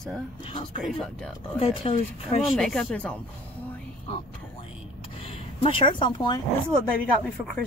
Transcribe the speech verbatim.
So, which is pretty fucked up. But that toe is precious. My makeup is on point. On point. My shirt's on point. This is what baby got me for Christmas.